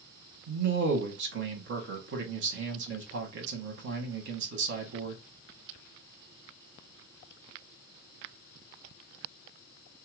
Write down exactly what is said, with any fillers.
"No!" exclaimed Perker, putting his hands in his pockets and reclining against the sideboard.